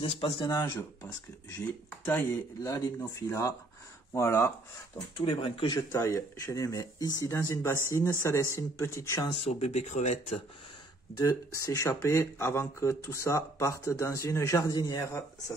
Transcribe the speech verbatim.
espaces de nage parce que j'ai taillé la limnophila. Voilà, donc tous les brins que je taille, je les mets ici dans une bassine. Ça laisse une petite chance aux bébés crevettes de s'échapper avant que tout ça parte dans une jardinière. Ça